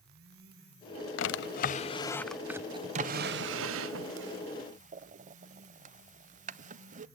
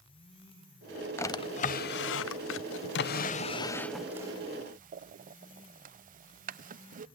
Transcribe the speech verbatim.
(no speech)